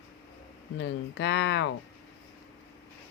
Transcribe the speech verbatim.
หนึ่งเก้า